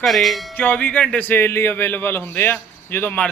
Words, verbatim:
ਘਰੇ ਚੌਵੀ ਘੰਟੇ ਸੇਲ ਲਈ ਅਵੇਲੇਬਲ ਹੁੰਦੇ ਆ, ਜਦੋਂ ਮਰਜ਼ੀ